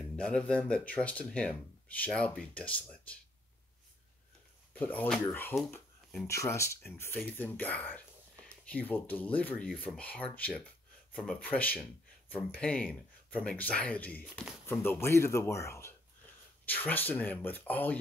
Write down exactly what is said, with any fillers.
and none of them that trust in him shall be desolate. Put all your hope and trust and faith in God. He will deliver you from hardship, from oppression, from pain, from anxiety, from the weight of the world. Trust in him with all your